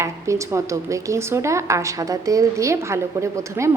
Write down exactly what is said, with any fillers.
এক পিঞ্চ মতো baking soda আর সাদা তেল দিয়ে ভালো করে প্রথমে